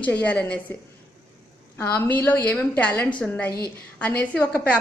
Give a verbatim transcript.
చేయాలనేసి మీలో ఏమేం టాలెంట్స్ ఉన్నాయి అనేసి ఒక